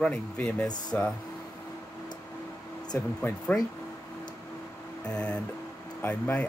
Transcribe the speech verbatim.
running V M S uh, seven point three, and I may